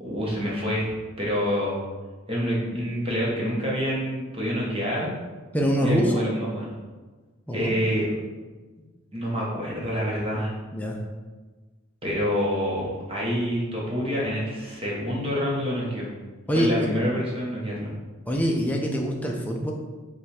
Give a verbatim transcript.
Uh, se me fue, pero era un, un peleador que nunca habían podido noquear Pero uno y era como de los ruso, más buenos. ¿o no? Eh, no me acuerdo la verdad, Ya. pero ahí Topuria en el segundo round lo noqueó. Fue Oye, la y- primera persona en noquearlo. oye, y ya que te gusta el fútbol.